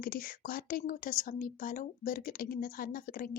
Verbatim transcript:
እንግዲህ ጓደኛው ተስፋ የሚባለው በእርግጠኝነት ሀና ፍቅረኛ